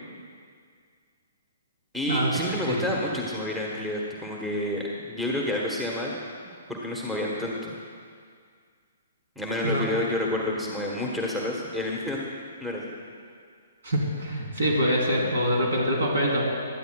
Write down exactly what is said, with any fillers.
Y siempre me costaba mucho que se movieran en realidad. Como que yo creo que algo hacía mal porque no se movían tanto. Al menos en los videos yo recuerdo que se movían mucho las alas y en el mío no era así. Sí, podría ser. O de repente el papel también.